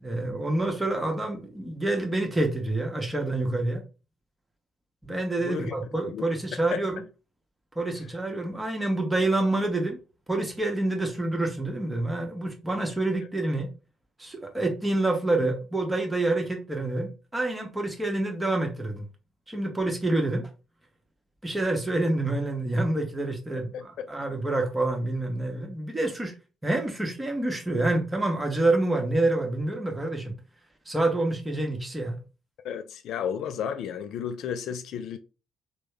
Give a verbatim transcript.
E, ondan sonra adam geldi beni tehdit ediyor ya aşağıdan yukarıya. Ben de dedim ki bak po- polisi çağırıyorum. Polisi çağırıyorum. Aynen bu dayılanmanı dedim. Polis geldiğinde de sürdürürsün dedim dedim. Ha, bu bana söylediklerini, ettiğin lafları, bu dayı dayı hareketlerini dedim. Aynen polis geldiğinde devam ettir dedim. Şimdi polis geliyor dedim. Bir şeyler söylendi söylendi. Yanındakiler işte abi bırak falan bilmem ne. Bir de suç hem suçlu hem güçlü. Yani tamam acıları mı var neleri var bilmiyorum da kardeşim. Saat olmuş gecenin ikisi ya. Evet ya olmaz abi yani gürültü ve ses kirliliği